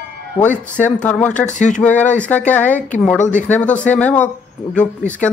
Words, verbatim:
वही same thermostat switch वगैरह। इसका क्या है कि मॉडल दिखने में तो सेम है और जो इसके